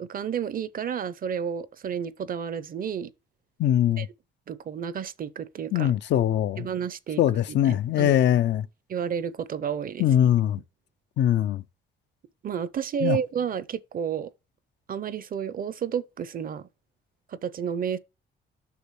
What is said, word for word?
浮かんでもいいから、それをそれにこだわらずに、うん、全部こう流していくっていうか、うん、手放そう、していそうくみたいですね。えな、うん、え、言われることが多いでうすね。ん、うん、まあいや、私は結構あまりそういうオーソドックスな形の瞑